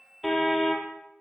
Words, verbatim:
(no speech)